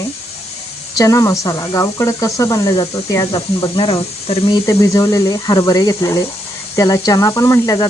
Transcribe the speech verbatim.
चना मसाला गावकडे कसं बनलं जातं ते आज आपण बघणार आहोत. तर मी इथे भिजवलेले हरभरे घेतलेले, त्याला चना पण म्हटलं जातं.